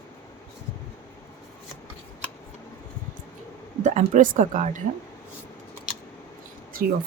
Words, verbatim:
the empress का card है, three of